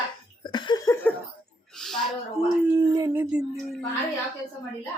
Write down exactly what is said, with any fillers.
ಪಾರು ಯಾವ ಕೆಲಸ ಮಾಡಿಲ್ಲ.